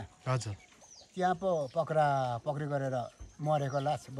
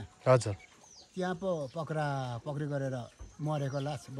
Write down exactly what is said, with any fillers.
हजुर त्यहाँ पो पक्रा पक्री गरेर मरेको लास